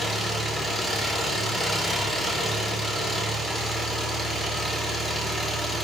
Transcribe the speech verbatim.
(no speech)